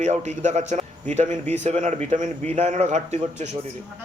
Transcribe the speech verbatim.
ঠিক দেখাচ্ছে না, ভিটামিন বি সেভেন আর ভিটামিন বি নাইনেরও ঘাটতি করছে শরীরে।